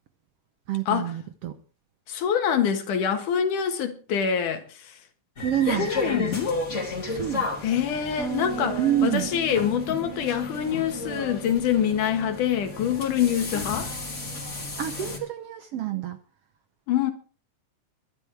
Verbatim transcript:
ああいうのを見あ、ると。そうなんですか。ヤフーニュースって、見れな This いか train is な。 launching to そ the う。south. えー、なんかうん。私もともとヤフーニュース全然見ない派で Google ニュース派。あ、Google ニュースなんだ。うん。